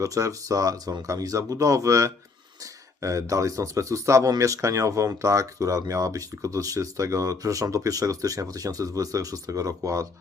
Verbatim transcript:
czerwca z warunkami zabudowy. Dalej z tą specustawą mieszkaniową, tak, która miała być tylko do trzydziestego, przepraszam, do pierwszego stycznia dwa tysiące dwudziestego szóstego roku, a